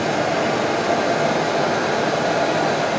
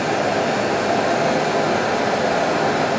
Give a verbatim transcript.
(no speech)